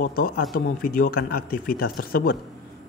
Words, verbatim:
foto atau memvideokan aktivitas tersebut.